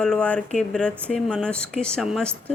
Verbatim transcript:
मंगलवार के व्रत से मनुष्य की समस्त